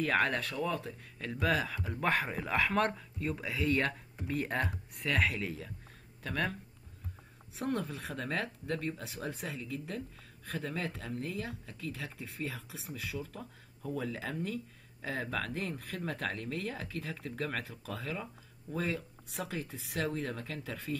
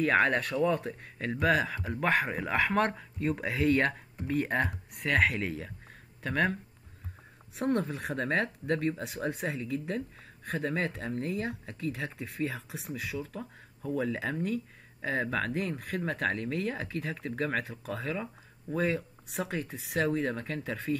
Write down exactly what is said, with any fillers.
هي على شواطئ البحر الأحمر يبقى هي بيئة ساحلية. تمام. صنف الخدمات، ده بيبقى سؤال سهل جدا. خدمات أمنية أكيد هكتب فيها قسم الشرطة هو اللي أمني. آه بعدين خدمة تعليمية أكيد هكتب جامعة القاهرة. وسقية الساوي ده مكان ترفيهي